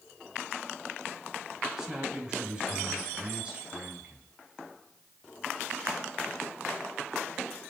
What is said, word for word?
Let's now introduce an advanced ramekin.